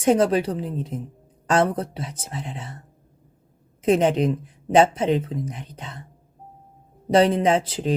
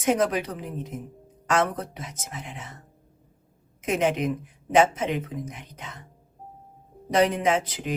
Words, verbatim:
생업을 돕는 일은 아무것도 하지 말아라. 그날은 나팔을 부는 날이다. 너희는 나추를